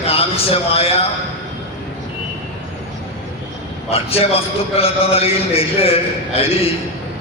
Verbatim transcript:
ആവശ്യമായ ഭക്ഷ്യവസ്തുക്കൾ എന്ന നിലയിൽ നെല്ല്, അരി